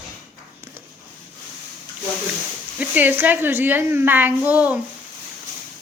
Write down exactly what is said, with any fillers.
It tastes like real mango.